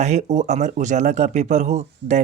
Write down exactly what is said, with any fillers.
चाहे वो अमर उजाला का पेपर हो,